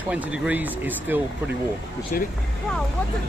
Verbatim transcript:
twenty degrees is still pretty warm. Wow, what a